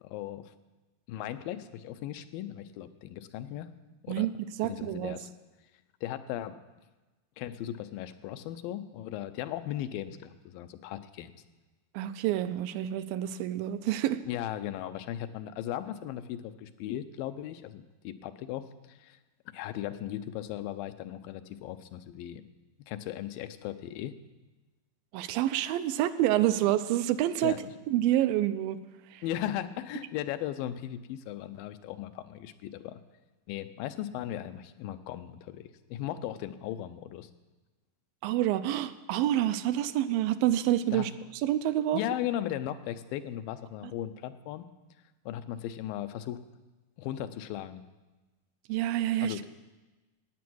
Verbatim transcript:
Auf Mineplex habe ich auch viel gespielt, aber ich glaube, den gibt es gar nicht mehr. Oder Mineplex sagt mir beziehungsweise der was. ist, der hat da, kennst du Super Smash Bros. Und so? Oder die haben auch Minigames gehabt, sozusagen, so Partygames. Ah, okay, wahrscheinlich war ich dann deswegen dort. Ja, genau, wahrscheinlich hat man da, also damals hat man da viel drauf gespielt, glaube ich, also die Public auch. Ja, die ganzen YouTuber-Server war ich dann auch relativ oft, zum Beispiel wie, kennst du mcexpert punkt de? Boah, ich glaube schon, sag mir alles was. Das ist so ganz weit Ja, hinten im Gehirn irgendwo. ja, ja, der hatte so einen PvP-Server und da habe ich da auch mal ein paar Mal gespielt, aber nee, meistens waren wir eigentlich immer G O M unterwegs. Ich mochte auch den Aura-Modus. Aura. Aura, was war das nochmal? Hat man sich da nicht mit dem Da, Stab so runtergeworfen? ja, genau, mit dem Knockback-Stick und du warst auf einer hohen Plattform und hat man sich immer versucht runterzuschlagen. Ja, ja, ja, Also, ich,